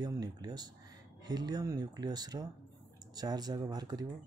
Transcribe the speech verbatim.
helium nucleus helium nucleus रो charge आग बाहर करिवो